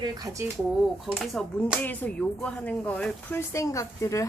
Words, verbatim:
가지고 거기서 문제에서 요구하는 걸 풀 생각들을